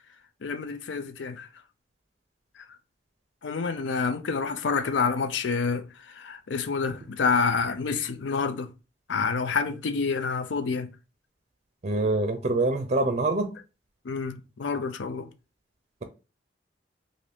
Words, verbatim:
ريال مدريد فازت يعني. عموما انا ممكن اروح اتفرج كده على ماتش آه، اسمه ده بتاع ميسي النهارده. آه، لو حابب تيجي انا فاضي يعني. آه، انتر ميامي هتلعب النهارده. مم، النهارده ان شاء الله.